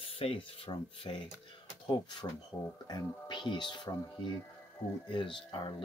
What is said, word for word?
faith from faith, hope from hope, and peace from He who is our